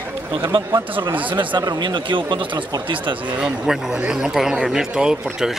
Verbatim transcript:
Don Germán, ¿cuántas organizaciones están reuniendo aquí o cuántos transportistas y de dónde? Bueno, no podemos reunir todo porque